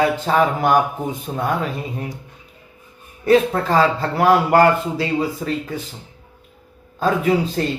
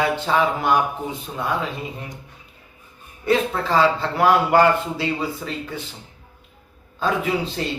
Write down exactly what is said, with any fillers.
चार माँ आपको सुना रहे हैं। इस प्रकार भगवान वासुदेव श्री कृष्ण अर्जुन से